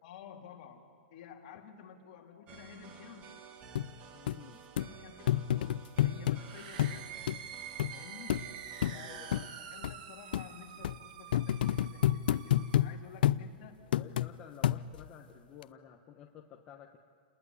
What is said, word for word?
اه طبعا، هي عارف انت لما تقول لما تقول كده هيدن جيم، كان كده هي مخفيه كده، فاهمني؟ فالمكان ده بصراحه نفسي ادخل فيه جدا جدا جدا. انا عايز اقول لك ان انت طب انت مثلا لو رحت مثلا اسبوع مثلا هتكون ايه الخطه بتاعتك؟